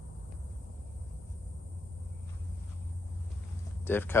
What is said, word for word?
Div